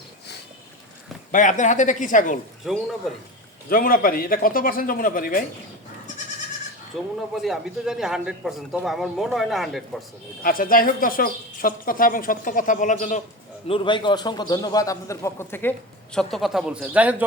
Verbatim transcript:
ভাই আপনার হাতে এটা কি ছাগল? যমুনাপাড়ি। যমুনাপাড়ি, এটা কত পার্সেন্ট যমুনাপাড়ি ভাই? যমুনাপাড়ি আমি তো জানি হান্ড্রেড পার্সেন্ট, তবে আমার মনে হয় না হান্ড্রেড পার্সেন্ট। আচ্ছা যাই হোক দর্শক, সত্য কথা এবং সত্য কথা বলার জন্য নূর ভাইকে অসংখ্য ধন্যবাদ, আপনাদের পক্ষ থেকে সত্য কথা বলছে। যাই হোক।